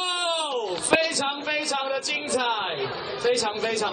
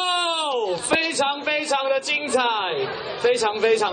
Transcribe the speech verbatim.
非常非常的精彩，非常非常。